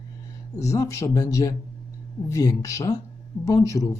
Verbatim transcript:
zawsze będzie większe bądź równe